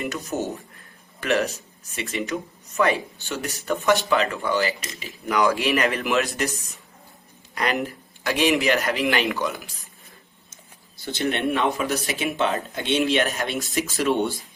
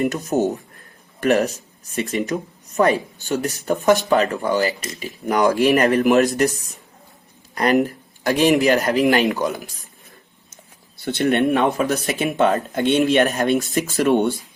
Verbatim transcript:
into four plus six into five. So this is the first part of our activity. Now again I will merge this, and again we are having nine columns. So children, now for the second part, again we are having six rows